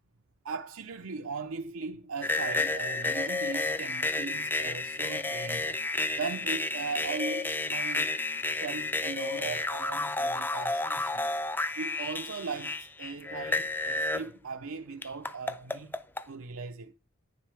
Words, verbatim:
Absolutely. On the flip uh, side, uh, many days can feel uh, so heavy when it uh, alleges myself load uh, unnecessary anxiety. It also likes a time uh, slip away without uh, me to realize it.